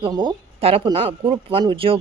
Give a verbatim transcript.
ప్రభుత్వము తరపున group one ఉద్యోగ